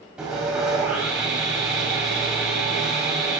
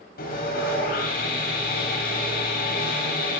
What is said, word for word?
(no speech)